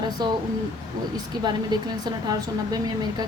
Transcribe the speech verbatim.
अठारह सौ इसके बारे में देख लें। सन अठारह सौ नब्बे में अमेरिका